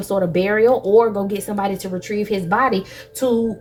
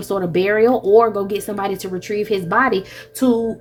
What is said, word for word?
sort of burial or go get somebody to retrieve his body to